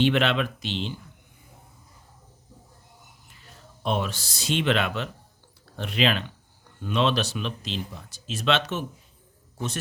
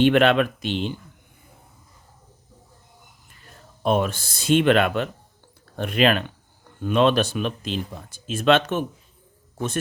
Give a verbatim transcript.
B बराबर तीन और सी बराबर ऋण नौ दशमलव तीन पाँच। इस बात को कोशिश